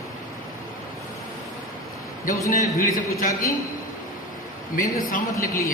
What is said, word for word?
जब उसने भीड़ से पूछा कि मैंने सामत लिख ली है,